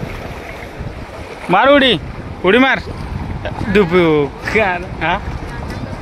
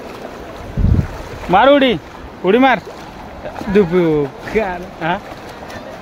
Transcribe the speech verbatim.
मार उडी उडी मार दुबू हाँ